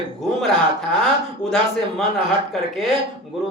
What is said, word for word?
घूम रहा था, उधर से मन हट करके गुरु